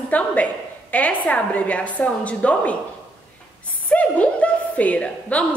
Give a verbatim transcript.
também. Essa é a abreviação de domingo. Segunda-feira, vamos